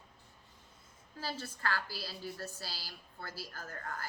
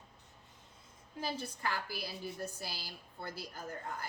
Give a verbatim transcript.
And then just copy and do the same for the other eye.